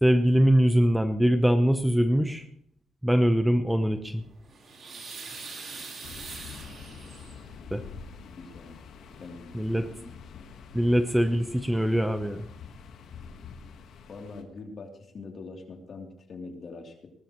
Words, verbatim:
Sevgilimin yüzünden bir damla süzülmüş, ben ölürüm onun için. Millet, millet sevgilisi için ölüyor abi ya. Vallahi gül bahçesinde dolaşmaktan bitiremediler aşkı.